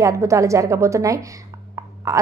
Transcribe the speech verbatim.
అద్భుతాలు జరగబోతున్నాయి.